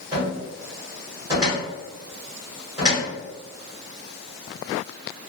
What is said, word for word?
(no speech)